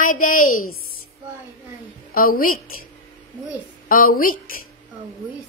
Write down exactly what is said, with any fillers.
Five days. Five days. A week. Week. A week. A week.